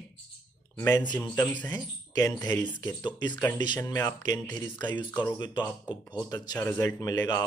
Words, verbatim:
Main symptoms हैं cantharis के। तो इस कंडीशन में आप कैंथेरिस का यूज़ करोगे तो आपको बहुत अच्छा रिजल्ट मिलेगा।